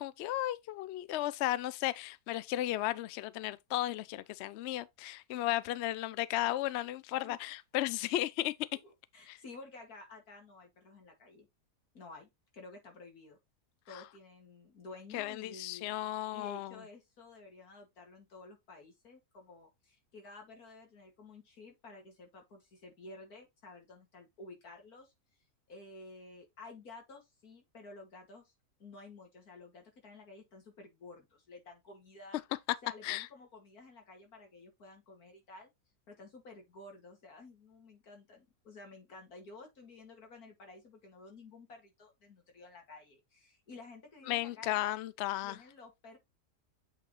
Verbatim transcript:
como que, ay, qué bonito, o sea, no sé, me los quiero llevar, los quiero tener todos y los quiero que sean míos. Y me voy a aprender el nombre de cada uno, no importa, pero sí. Sí, porque acá, acá no hay perros en la calle. No hay, creo que está prohibido. Todos tienen dueños. ¡Qué bendición! Y, y de hecho eso deberían adoptarlo en todos los países, como que cada perro debe tener como un chip para que sepa por si se pierde, saber dónde están, ubicarlos. Eh, hay gatos, sí, pero los gatos no hay muchos. O sea, los gatos que están en la calle están súper gordos. Les dan comida, o sea, les ponen como comidas en la calle para que ellos puedan comer y tal, pero están súper gordos. O sea, ay, no, me encantan. O sea, me encanta. Yo estoy viviendo creo que en el paraíso porque no veo ningún perrito desnutrido en la calle. Y la gente que vive me en la encanta. Calle, tienen los perros